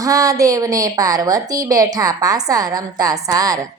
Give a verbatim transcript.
મહાદેવને પાર્વતી બેઠા પાસા રમતા સાર।